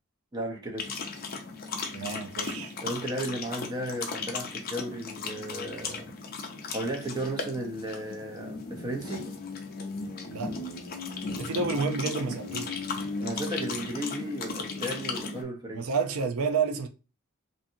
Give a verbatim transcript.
لا مش جريزة. لا مفيش. لو انت اللاعب اللي معاك ده كان بيلعب في الدوري ال أو لعب في الدوري مثلا ال- الفرنسي. لا انت في دوري مهم جدا ما سالتوش. أنا سألتك الإنجليزي والأسباني والإيطالي ما والفرنسي. سالتش الاسباني، لا لسه.